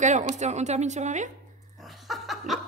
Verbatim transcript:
Alors, on, on termine sur un rire?